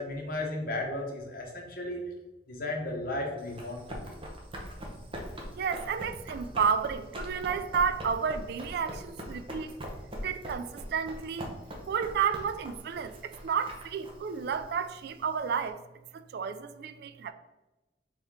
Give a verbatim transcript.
Minimizing bad ones is essentially design the life we want to live. Yes, and it's empowering to realize that our daily actions repeated consistently hold that much influence. It's not fate or luck that shape our lives, it's the choices we make happen.